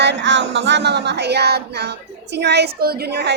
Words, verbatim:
ang mga mamamahayag na senior high school, junior high